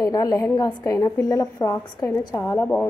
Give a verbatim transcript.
అయినా లెహంగాస్ కైనా పిల్లల ఫ్రాక్స్ కైనా చాలా బాగుంది.